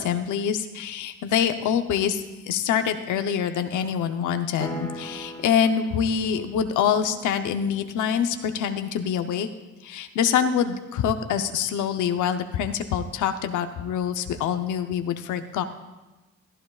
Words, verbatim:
assemblies, they always started earlier than anyone wanted. And we would all stand in neat lines pretending to be awake. The sun would cook us slowly while the principal talked about rules we all knew we would forget.